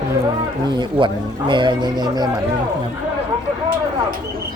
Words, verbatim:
นี่อ้วนแม่ใหญ่ๆแม่หมันนะครับ